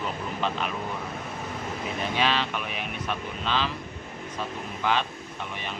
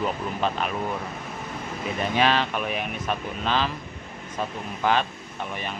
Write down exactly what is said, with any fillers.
dua puluh empat alur. Bedanya kalau yang ini satu enam, satu empat, kalau yang